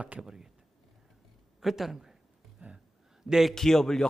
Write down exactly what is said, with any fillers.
해버리겠다. 그렇다는 거예요. 내 기업을